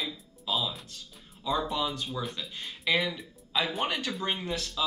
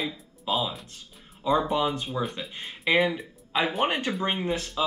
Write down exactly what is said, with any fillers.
bonds. Are bonds worth it? And I wanted to bring this up